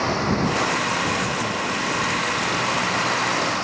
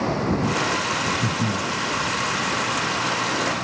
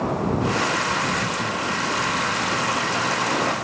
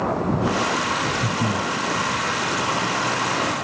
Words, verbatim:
Mhm.